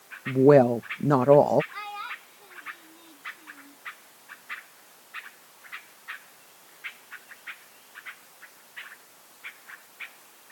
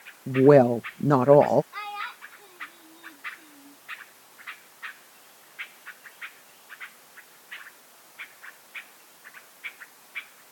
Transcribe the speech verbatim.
Well, not all.